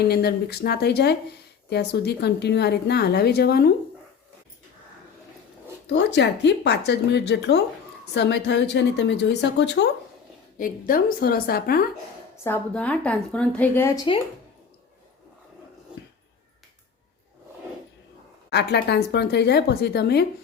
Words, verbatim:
એની અંદર મિક્સ ના થઈ જાય ત્યાં સુધી કન્ટિન્યુ આ રીતના હલાવી જવાનું. તો ચારથી પાંચ જ મિનિટ જેટલો સમય થયો છે અને તમે જોઈ શકો છો એકદમ સરસ આપણા સાબુદાણા ટ્રાન્સપરન્ટ થઈ ગયા છે. આટલા ટ્રાન્સપરન્ટ થઈ જાય પછી તમે